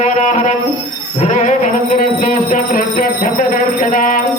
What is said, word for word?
विरोध